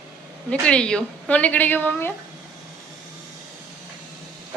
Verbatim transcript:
નીકળી ગયું. હું નીકળી ગયું મમ્મી?